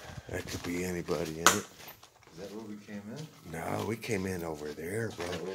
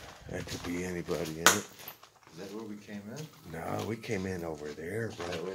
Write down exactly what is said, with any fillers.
That could be anybody in it. Is that where we came in? No, we came in over there, but